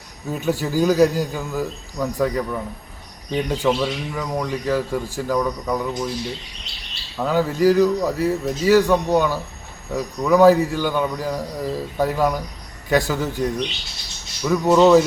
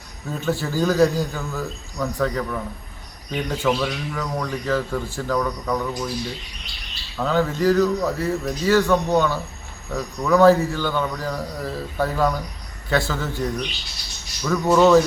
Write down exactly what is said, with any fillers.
വീട്ടിലെ ചെടികൾ കരിഞ്ഞിരിക്കുന്നത് മനസ്സിലാക്കിയപ്പോഴാണ്. വീടിൻ്റെ ചുമരിൻ്റെ മുകളിലേക്ക് തെറിച്ചിൻ്റെ അവിടെ കളർ പോയിട്ടുണ്ട്. അങ്ങനെ വലിയൊരു അതി വലിയ സംഭവമാണ്. ക്രൂരമായ രീതിയിലുള്ള നടപടിയാണ് കാര്യങ്ങളാണ് കേശവദേവ് ചെയ്തത്. ഒരു പൂർവ്വ